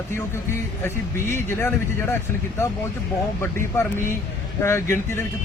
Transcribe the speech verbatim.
ਸਾਥੀਓ ਕਿਉਂਕਿ ਅਸੀਂ ਵੀਹ ਜ਼ਿਲ੍ਹਿਆਂ ਦੇ ਵਿੱਚ ਜਿਹੜਾ ਐਕਸ਼ਨ ਕੀਤਾ, ਬਹੁਤ ਬਹੁਤ ਵੱਡੀ ਭਰਮੀ ਗਿਣਤੀ ਦੇ ਵਿੱਚ